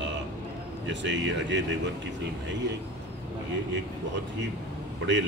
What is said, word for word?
जैसे ये अजय देवगन की फिल्म है, ये ये एक बहुत ही बड़े